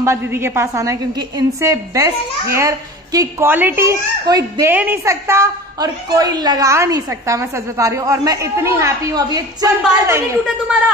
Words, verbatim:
दीदी के पास आना है, क्योंकि इनसे बेस्ट हेयर की क्वालिटी कोई दे नहीं सकता और कोई लगा नहीं सकता। मैं सच बता रही हूँ, और मैं इतनी हैप्पी हूँ। अब ये चल बाल नहीं टूटा तुम्हारा।